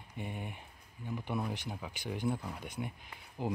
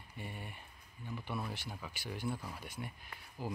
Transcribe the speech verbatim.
えー、源義仲、木曽義仲がですね